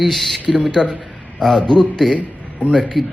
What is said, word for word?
ত্রিশ কিলোমিটার দূরত্বে অন্য একটি